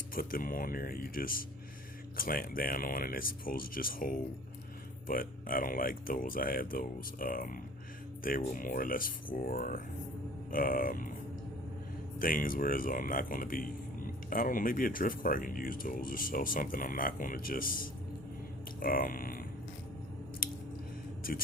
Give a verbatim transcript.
put them on there and you just clamp down on it and it's supposed to just hold. But I don't like those. I have those. Um, they were more or less for um, things where I'm not going to be, I don't know, maybe a drift car can use those or so, something I'm not going to just um,